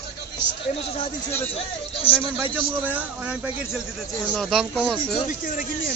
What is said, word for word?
এই মাসে সাড়ে তিনশো বেচো মেহমান বাইজা মুগা ভাইয়া আমি প্যাকেট সেল দিতেছি না দাম কম আছে চব্বিশ টাকা করে কিনি